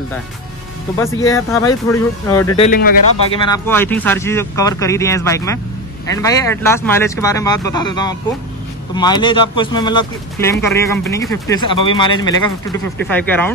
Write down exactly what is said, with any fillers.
मिलता है। तो बस ये था भाई थोड़ी डिटेलिंग वगैरह, बाकी मैंने आपको आई थिंक सारी चीज़ें कवर कर ही दी हैं इस बाइक में। एंड भाई एट लास्ट माइलेज के बारे में बात बता देता हूँ आपको। तो माइलेज आपको इसमें मतलब क्लेम कर रही है कंपनी की फिफ्टी से अब अभी माइलेज मिलेगा, फिफ्टी टू फिफ्टी फाइव के अराउंड।